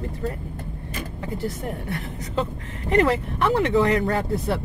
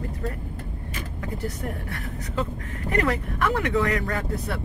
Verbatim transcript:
with threat, like I just said. So anyway, I'm going to go ahead and wrap this up.